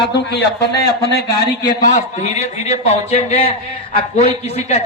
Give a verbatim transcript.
कि अपने अपने गाड़ी के पास धीरे धीरे पहुंचेंगे। कोई किसी का